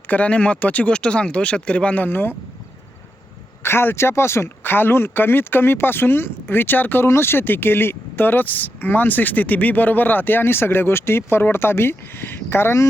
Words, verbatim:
शेतकऱ्याने महत्त्वाची गोष्ट सांगतो शेतकरी बांधवांनो, खालच्यापासून खालून कमीत कमीपासून विचार करूनच शेती केली तरच मानसिक स्थिती बी बरोबर राहते आणि सगळ्या गोष्टी परवडता बी. कारण